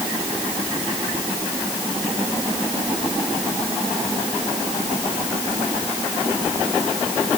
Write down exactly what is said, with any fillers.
(no speech)